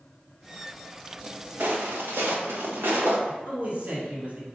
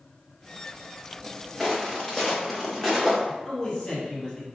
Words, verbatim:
always said he was a